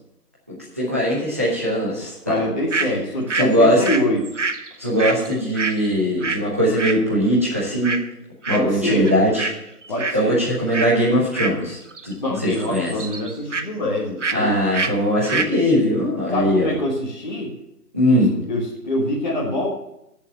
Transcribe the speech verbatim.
Tem quarenta e sete anos. quarenta e sete, sou de setenta e oito. Tu gosta de, de uma coisa meio política, assim, uma continuidade? Então vou te recomendar Game of Thrones. Não sei se tu conhece. Eu assisti de leve. Ah, então eu acertei, viu? Sabe como é que eu assisti? Hum. Eu, eu vi que era bom.